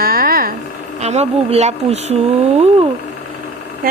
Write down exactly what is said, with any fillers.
আমার বুবলা পুষু।